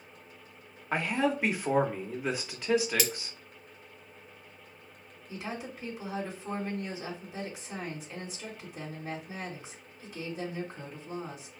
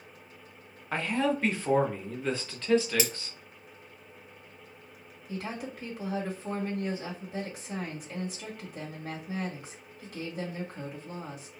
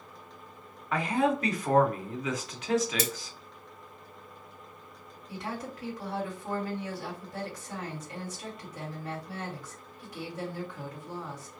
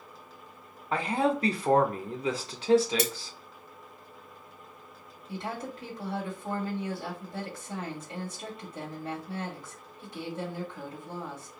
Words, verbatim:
I have before me the statistics. He taught the people how to form and use alphabetic signs and instructed them in mathematics. He gave them their code of laws.